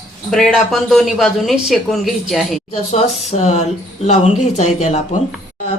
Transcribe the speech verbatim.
Bread आपण दोन्ही बाजूने शेकून घ्यायचे आहे. सॉस लावून घ्यायचा आहे त्याला आपण.